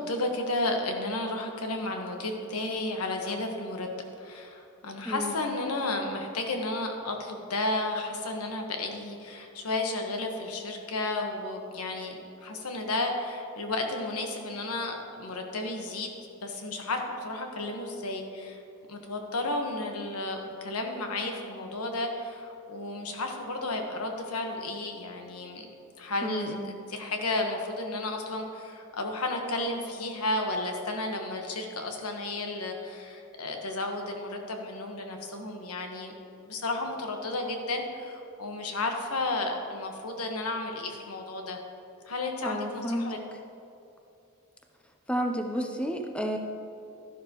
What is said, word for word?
مترددة كده إن أنا أروح أتكلم مع المدير بتاعي على زيادة في المرتب. أنا إمم، حاسة إن أنا محتاجة إن أنا أطلب ده، حاسة إن أنا بقى لي شوية شغالة في الشركة، ويعني حاسة إن ده الوقت المناسب إن أنا مرتبي يزيد، بس مش عارفة بصراحة أكلمه إزاي. متوترة من الكلام معاه في الموضوع ده، ومش عارفة برضه هيبقى رد فعله إيه. يعني إمم، هل إمم. دي حاجة المفروض إن أنا أصلًا أروح أنا أتكلم فيها، والّا أستنى لمّا الشركة أصلًا هي اللي آآ تزوّد المرتب منّهم لنفسهم؟ يعني بصراحة مترددة جدًا، ومش عارفة المفروض إن أنا أعمل إيه في الموضوع ده. هل أنتِ آه، عندِك نصيحة فهمتِك، ليّا؟ فهمتِك. بُصّي، آآ